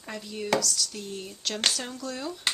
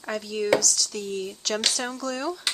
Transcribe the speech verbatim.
I've used the gemstone glue